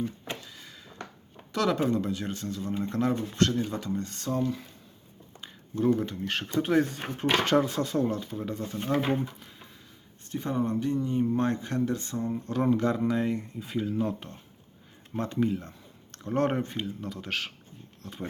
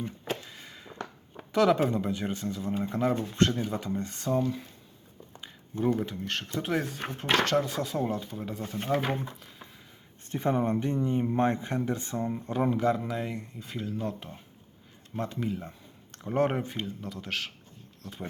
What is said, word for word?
To na pewno będzie recenzowane na kanale, bo poprzednie dwa tomy są. Grube tomiszy. Kto tutaj jest, oprócz Charlesa Soula odpowiada za ten album? Stefano Landini, Mike Henderson, Ron Garney i Phil Noto. Matt Milla. Kolory, Phil Noto też odpowiada.